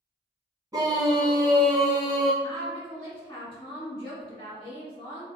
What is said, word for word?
I recollect how Tom joked about Abe's long